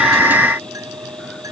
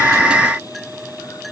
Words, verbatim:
(no speech)